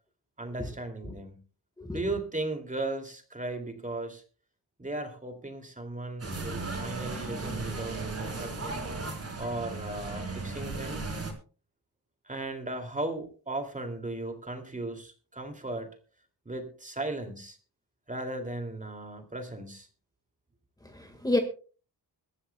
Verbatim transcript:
understanding them. Do you think girls cry because they are hoping someone will finally listen without interrupting or uh, fixing them? And uh, how often do you confuse comfort with silence rather than uh, presence? Yes,